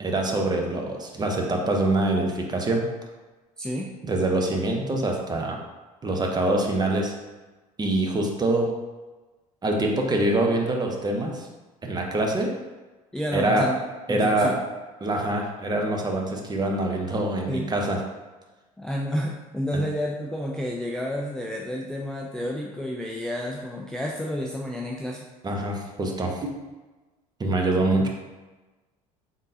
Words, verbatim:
Era sobre los, las etapas de una edificación, Sí, desde los cimientos hasta los acabados finales. Y justo al tiempo que yo iba viendo los temas en la clase, iban avanzando. era, Sí. era, la- ajá, eran los avances que iban habiendo en mi Sí. casa. Ah, no. Entonces ya tú como que llegabas de ver el tema teórico y veías como que, ah, esto lo vi esta mañana en clase. Ajá, justo. Y me ayudó mucho.